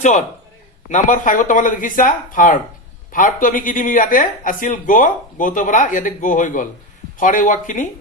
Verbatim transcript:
number ফাইভত তোমালোকে দেখিছা verb ভাৰ্বটো আমি কি দিম ইয়াতে আছিল গো গোটোৰ পৰা ইয়াতে গো হৈ গল ফৰ এ ৱাক খিনি